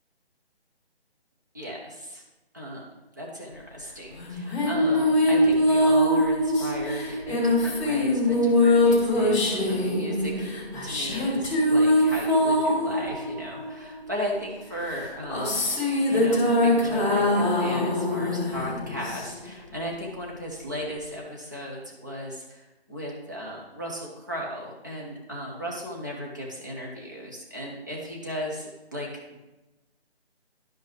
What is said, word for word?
Yes, um, that's interesting. When the Um, I wind think we all are blows inspired in and I different ways feel with the different world music. pushing, Music I to me shout is to like a how you live your fall. life, you know. But I think for I'll um, see you the know, I'm a dark big Gilligan fan as far as podcast, clouds. and I think one of his latest episodes was with uh, Russell Crowe, and uh, Russell never gives interviews, and if he does, like